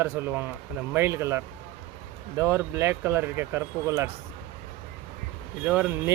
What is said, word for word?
சொல்லுவாங்க, அந்த மயில் கலர். இதோ ஒரு பிளாக் கலர் இருக்க கருப்பு கலர்ஸ். இதோ ஒரு